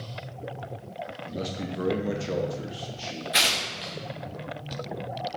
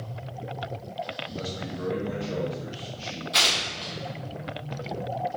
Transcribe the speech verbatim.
Must be very much altered.